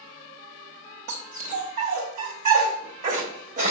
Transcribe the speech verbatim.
(no speech)